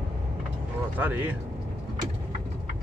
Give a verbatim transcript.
Ó, tá areia.